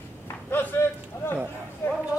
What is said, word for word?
That's it.